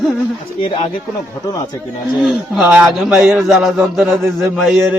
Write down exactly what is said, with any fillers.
আচ্ছা, এর আগে কোনো ঘটনা আছে কিনা যে হ্যাঁ আগে মাইয়ের জ্বালা যন্ত্রণা দিয়েছে, মাইয়ের